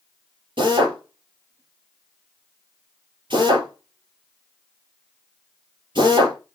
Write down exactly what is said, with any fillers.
(no speech)